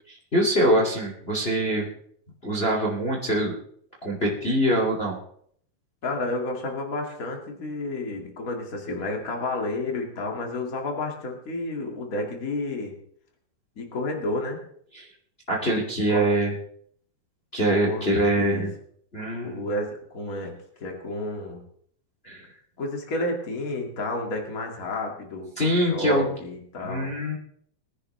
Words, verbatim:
E o seu, assim, você usava muito, você competia ou não? Cara, eu gostava bastante de, de, como eu disse assim, Mega Cavaleiro e tal, mas eu usava bastante o deck de, de corredor, né? Aquele que é, que é, que ele é, Corredores, hum, o, ex- com, é, que é com coisa esqueletinha e tal, um deck mais rápido, com sim, que é o, choque e tal. hum,